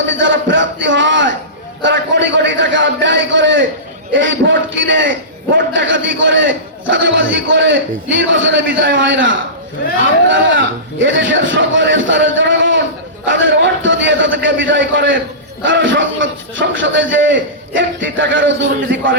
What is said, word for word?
যারা প্রার্থী হয় তারা কোটি কোটি টাকা ব্যয় করে এই ভোট কিনে ভোট ডাকাতি করে চাঁদাবাজি করে নির্বাচনে বিজয় হয় না। আপনারা এদেশের সকল স্তরের জনগণ তাদের অর্থ দিয়ে তাদেরকে বিজয় করেন। তারা সংসদে যে একটি টাকারও দুর্নীতি করে